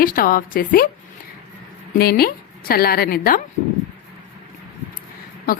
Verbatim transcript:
Stove off చేసి దీన్ని చల్లారనిద్దాం. ఒక